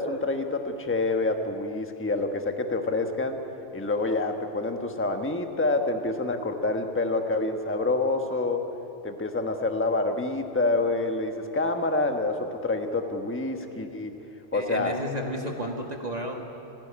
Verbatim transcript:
un traguito a tu cheve, a tu whisky, a lo que sea que te ofrezcan, y luego ya te ponen tu sabanita, te empiezan a cortar el pelo acá bien sabroso, te empiezan a hacer la barbita, güey, le dices cámara, le das otro traguito a tu whisky, y, o sea... ¿En ese servicio cuánto te cobraron?